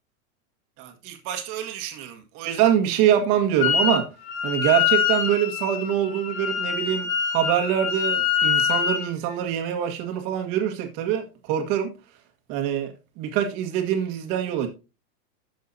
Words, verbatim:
Yani ilk başta öyle düşünüyorum. O yüzden bir şey yapmam diyorum ama hani gerçekten böyle bir salgın olduğunu görüp ne bileyim haberlerde insanların insanları yemeye başladığını falan görürsek tabii korkarım. Hani birkaç izlediğim diziden yola